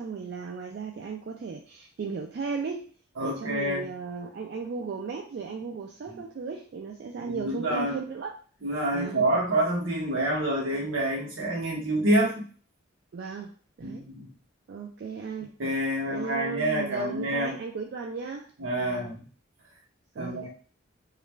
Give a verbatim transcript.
xong rồi là ngoài ra thì anh có thể tìm hiểu thêm ấy, để okay. cho mình uh, anh anh Google Maps rồi anh Google search các thứ ấy, thì nó sẽ ra nhiều thông tin thêm nữa. Đúng rồi, à. có có thông tin của em rồi thì anh về anh sẽ nghiên cứu tiếp. Vâng, đấy. Ok anh. Ok, bye bye nha, cảm ơn em. Anh cuối tuần nhá. À.